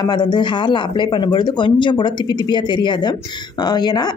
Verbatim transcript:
நம்ம அதை வந்து ஹேரில் அப்ளை பண்ணும்பொழுது கொஞ்சம் கூட திப்பி திப்பியாக தெரியாது. ஏன்னா